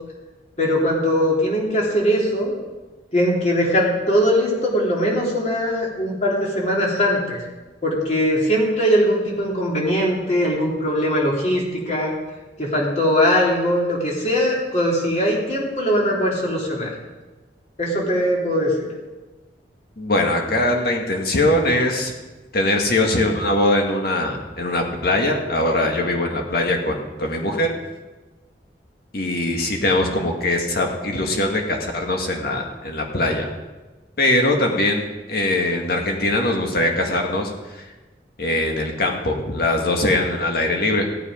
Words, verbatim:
Pero cuando tienen que hacer eso, tienen que dejar todo listo por lo menos una, un par de semanas antes, porque siempre hay algún tipo de inconveniente, algún problema logística, que faltó algo, lo que sea, cuando si hay tiempo lo van a poder solucionar. Eso te puedo decir. Bueno, acá la intención es tener sí o sí una boda en una, en una playa. Ahora yo vivo en la playa con, con mi mujer y sí tenemos como que esa ilusión de casarnos en la, en la playa. Pero también eh, en Argentina nos gustaría casarnos en el campo, las dos sean al aire libre.